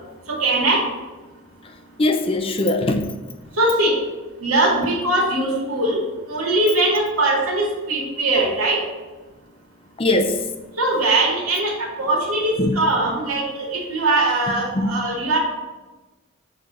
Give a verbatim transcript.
So can I? Yes, yes, sure. So see, luck becomes useful only when a person is prepared, right? Yes, So when an opportunities come, like if you are uh, uh, you are